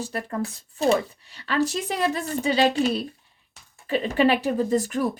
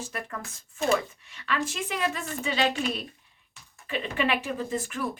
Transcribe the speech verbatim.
that comes forth. And she's saying that this is directly c- connected with this group.